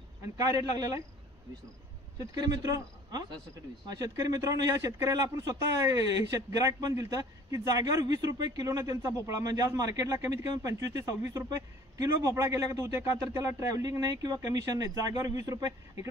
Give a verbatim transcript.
आणि काय रेट लागलेला आहे? वीस रुपये. शेतकरी मित्र शेतकरी मित्रांनो, ह्या शेतकऱ्याला आपण स्वतः शेतग्राहक पण दिलं की जागेवर वीस रुपये किलोनं त्यांचा भोपळा, म्हणजे आज मार्केटला कमीत कमी पंचवीस ते सव्वीस रुपये किलो भोपळा गेल्या होते का, तर त्याला ट्रॅव्हलिंग नाही किंवा कमिशन नाही, जागेवर वीस रुपये.